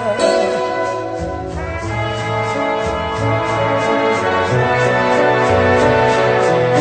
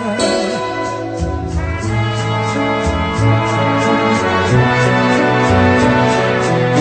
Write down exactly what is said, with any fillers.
(no speech)